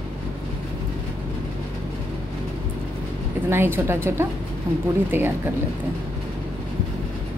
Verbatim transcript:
इतना ही छोटा छोटा हम पूरी तैयार कर लेते हैं।